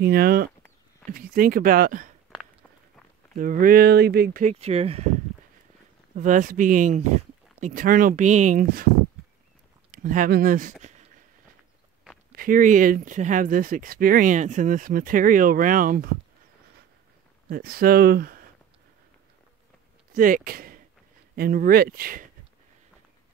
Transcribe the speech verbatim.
You know, if you think about the really big picture of us being eternal beings and having this period to have this experience in this material realm that's so thick and rich